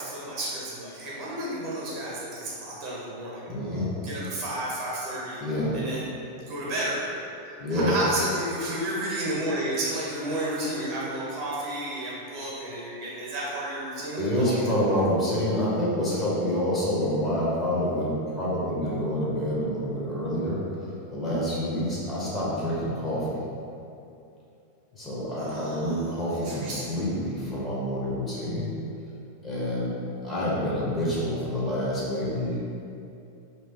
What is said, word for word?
flip on scripts and like, hey, why don't I be one of those guys that gets a lot done in the morning? Get up at five, five thirty, yeah. and then go to bed early. Yeah. How does it work? So you're reading in the morning. Is it like your morning routine? You have a little coffee, you have a book, and, it, and is that part of your routine? It is part of my routine. I think what's helped me also and why I've probably been probably been going to bed a little bit earlier the last few weeks, I stopped drinking coffee. So I, I removed coffee completely from my morning routine. And I've been habitual for the last maybe